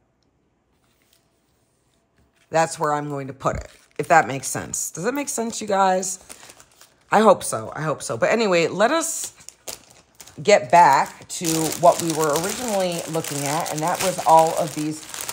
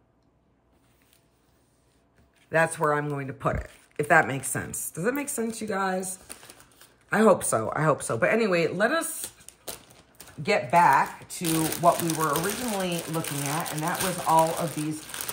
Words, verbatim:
That's where I'm going to put it, if that makes sense. Does that make sense, you guys? I hope so. I hope so. But anyway, let us get back to what we were originally looking at, and that was all of these